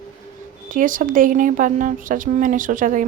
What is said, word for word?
तो ये सब देखने के बाद ना सच में मैंने सोचा था कि